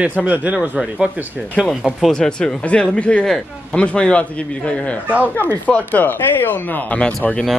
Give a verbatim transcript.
didn't tell me the dinner was ready. Fuck this kid. Kill him. I'll pull his hair too. Isaiah, let me cut your hair. How much money do I have to give you to cut your hair? That got me fucked up. Hell no. I'm at Target now.